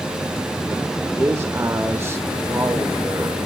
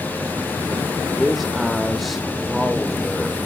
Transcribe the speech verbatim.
is as follows.